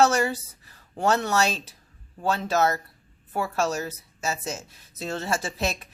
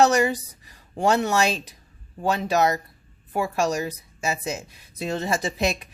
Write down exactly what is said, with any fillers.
colors, one light, one dark, four colors. That's it. So you'll just have to pick